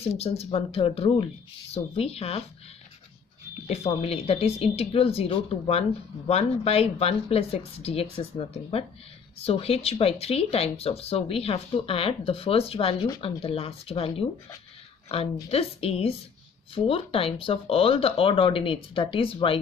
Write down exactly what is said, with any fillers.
Simpson's one-third rule. So we have a formula that is integral zero to one, one by one plus x dx is nothing but so h by three times of, so we have to add the first value and the last value, and this is four times of all the odd ordinates, that is y